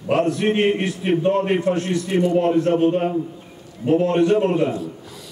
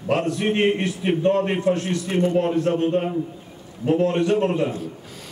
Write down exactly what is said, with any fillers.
بر ضد استبداد فاشیستی مبارزه بودن مبارزه بردن